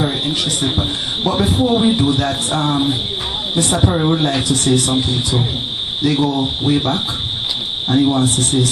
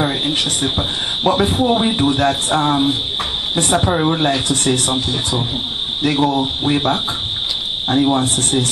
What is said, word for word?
Very interesting. But, but before we do that, um, Mister Perry would like to say something too. They go way back and he wants to say something.